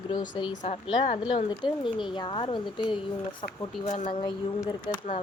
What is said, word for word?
Grocery ஷாப்பில். அதில் வந்துட்டு நீங்கள் யார் வந்துட்டு இவங்க சப்போர்ட்டிவாக இருந்தாங்க, இவங்க இருக்கிறதுனால